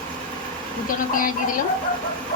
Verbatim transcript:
কুচানো পেঁয়াজ দিয়ে দিলাম।